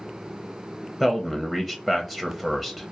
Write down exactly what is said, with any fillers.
Feldman reached Baxter first.